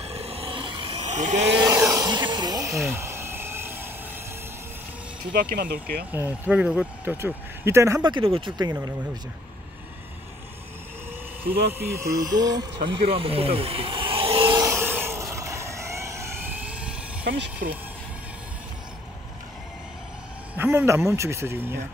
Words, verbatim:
요게 이십 퍼센트. 네. 두 바퀴만 돌게요. 네, 두 바퀴 돌고 또 쭉. 일단은 한 바퀴 돌고 쭉 당기는 걸 한번 해보죠. 두 바퀴 돌고 잔디로 한번 네. 꽂아볼게요. 삼십 퍼센트. 한 번도 안 멈추겠어 지금요.